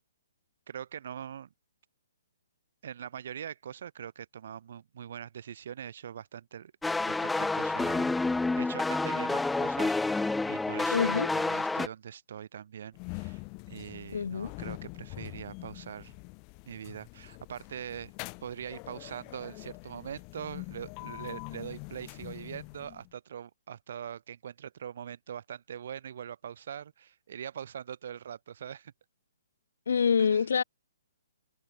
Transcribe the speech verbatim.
Creo que no, en la mayoría de cosas creo que he tomado muy, muy buenas decisiones, he hecho bastante lo que he hecho donde estoy también y no Ujú. creo que preferiría pausar mi vida. Aparte podría ir pausando en cierto momento, le, le- le doy play, sigo viviendo hasta otro, hasta que encuentre otro momento bastante bueno y vuelvo a pausar. Iría pausando todo el rato, ¿sabes? Mm, claro.